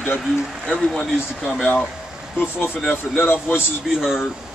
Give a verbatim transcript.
W. Everyone needs to come out, put forth an effort, let our voices be heard.